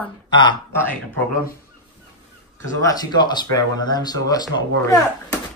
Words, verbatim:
Ah, that ain't a problem. Because I've actually got a spare one of them, so that's not a worry. Look.